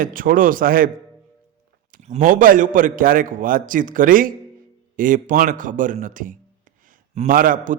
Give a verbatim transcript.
છોડો સાહેબ, મોબાઈલ ઉપર ક્યારેક વાતચીત કરી એ પણ ખબર નથી. મારા પુત્ર